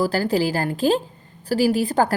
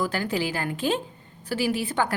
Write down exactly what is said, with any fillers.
అవుతాయని తెలియడానికి. సో దీన్ని తీసి పక్కన